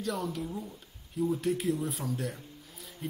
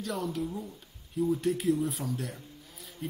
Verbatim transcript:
on the road, he will take you away from there.